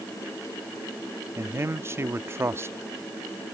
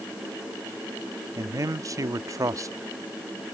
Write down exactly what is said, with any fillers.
In him she would trust.